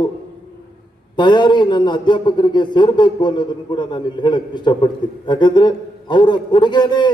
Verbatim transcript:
ತಯಾರಿ ನನ್ನ ಅಧ್ಯಾಪಕರಿಗೆ ಸೇರಬೇಕು ಅನ್ನೋದನ್ನು ಕೂಡ ನಾನು ಇಲ್ಲಿ ಹೇಳಕ್ ಇಷ್ಟಪಡ್ತೀನಿ. ಯಾಕಂದ್ರೆ ಅವರ ಕೊಡುಗೆನೇ